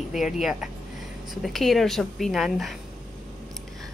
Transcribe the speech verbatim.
there yet. So the carers have been in.